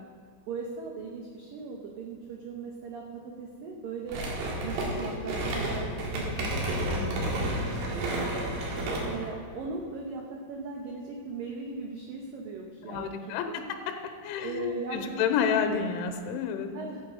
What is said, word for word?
O esnada ilginç bir şey oldu. Benim çocuğum mesela patatesi böyle onun böyle yapraklarından gelecek bir meyve gibi bir şey sanıyormuş yani. Harika. Eee, yani Çocukların hayal dünyası, evet. Heh.